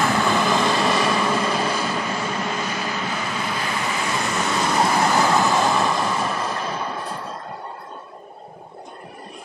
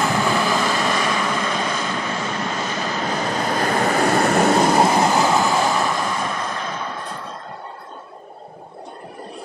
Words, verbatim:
(no speech)